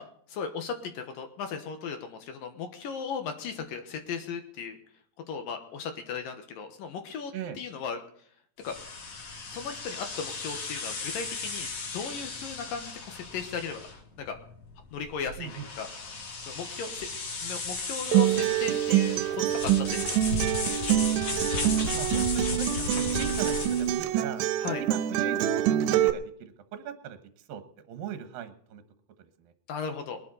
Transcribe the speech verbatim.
そう、おっしゃっていたこと、まさにその通りだと思うんですけど、その目標を、ま、小さく設定するっていうことを、ま、おっしゃっていただいたんですけど、その目標っていうのは、てか、その人に合った目標っていうのは、具体的にどういう風な感じでこう設定してあげれば、なんか、乗り越えやすいというか、その目標って目標の設定っていうことがあったんですか？はい。今とりあえず自分に何ができるか、これだったらできそうって思える範囲で止めとくことですね。なるほど。